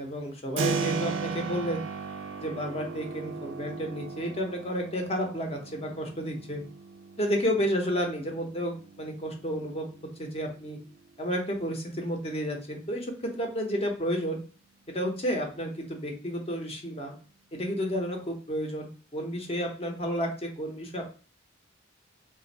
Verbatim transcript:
এবং সবাই যেহেতু আপনাকে বললেন যে বারবার টেকেন ফর গ্রান্টেড নিচ্ছে, এটা আপনাকে অনেকটাই খারাপ লাগাচ্ছে বা কষ্ট দিচ্ছে। এটা দেখেও বেশ আসলে আর নিজের মধ্যেও মানে কষ্ট অনুভব হচ্ছে যে আপনি এমন একটা পরিস্থিতির মধ্যে দিয়ে যাচ্ছেন। তো এইসব ক্ষেত্রে আপনার যেটা প্রয়োজন সেটা হচ্ছে আপনার কিন্তু ব্যক্তিগত সীমা এটা কিন্তু জানানো খুব প্রয়োজন। কোন বিষয়ে আপনার ভালো লাগছে, কোন বিষয়ে